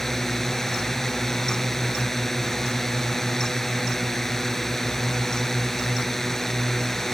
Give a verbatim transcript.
(no speech)